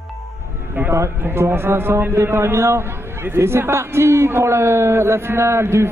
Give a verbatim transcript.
Concurrence ensemble des Parisiens. Et c'est parti pour la, la finale du